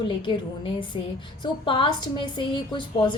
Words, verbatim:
लेके रोने से। सो so, पास्ट में से ही कुछ पॉजिटिव